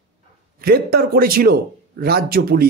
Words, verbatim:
গ্রেপ্তার করেছিল রাজ্য পুলিশ।